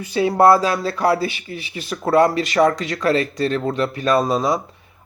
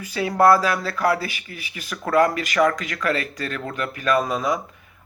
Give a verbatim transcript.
Hüseyin Badem'le kardeşlik ilişkisi kuran bir şarkıcı karakteri burada planlanan.